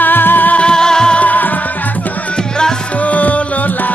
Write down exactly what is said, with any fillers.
Rasulullah